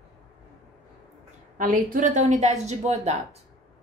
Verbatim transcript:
A leitura da unidade de bordado.